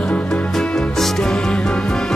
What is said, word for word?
(no speech)